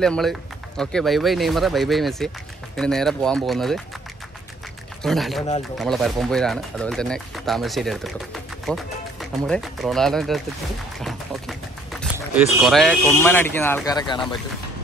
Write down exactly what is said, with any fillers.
നമ്മൾ okay bye bye Neymar, bye bye Messi. ഇനി നേരെ പോകാൻ പോകുന്നത് റൊണാൾഡോ. നമ്മൾ പരപ്പുംപോയിലാണ്, അതുപോലെ തന്നെ താമരശ്ശേരി എടുത്തിട്ടും. അപ്പോൾ നമ്മുടെ റൊണാൾഡോൻ്റെ അടുത്തിട്ട് കാണാം. ഓക്കെ, കുറേ കൊമ്മനടിക്കുന്ന ആൾക്കാരെ കാണാൻ പറ്റും.